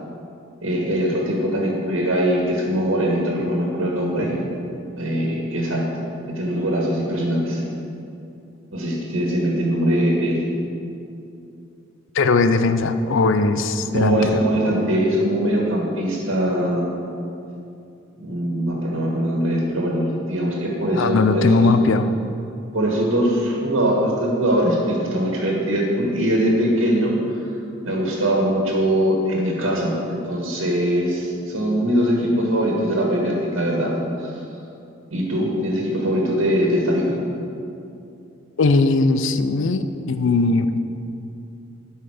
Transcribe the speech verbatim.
Eh, hay otros tipos también que hay que es como morenito, pero no me acuerdo el nombre. Eh, que es alto, que tiene unos brazos impresionantes. No sé si tú tienes en mente el nombre de, de él. ¿Pero es defensa o es No, es delantero? como delantero y es como mediocampista. mm, No, pero no me acuerdo el nombre de él, pero bueno, digamos que por No, no eso, lo por tengo esos, mapeado. por esos dos jugadores, jugadores me gusta mucho el Liverpool y desde pequeño me ha gustado mucho el Newcastle. Entonces, son mis dos equipos favoritos de la Premier League, la verdad. ¿Y tú? ¿Tienes equipos favoritos de, de esta liga? Eh, sí, y